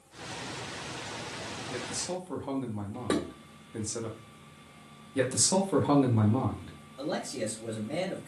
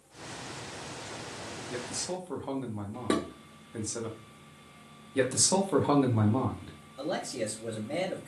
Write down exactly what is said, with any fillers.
Yet the sulfur hung in my mind instead of. Yet the sulfur hung in my mind. Alexius was a man of